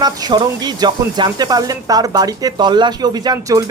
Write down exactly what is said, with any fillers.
রবীন্দ্রনাথ ষড়ঙ্গী যখন জানতে পারলেন তার বাড়িতে তল্লাশি অভিযান চলবে